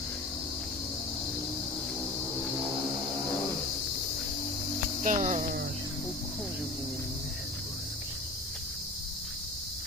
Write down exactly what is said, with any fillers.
Tak, uchorzy, bo nie